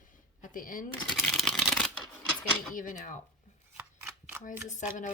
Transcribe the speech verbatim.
At the end, it's going to even out. Why is the seven oh